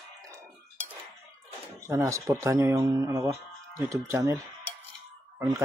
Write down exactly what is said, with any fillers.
Sana supportahan nyo yung ano ko, YouTube channel.